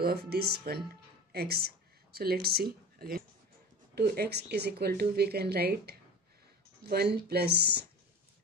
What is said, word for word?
of this one x. So let's see again. two x is equal to, we can write one plus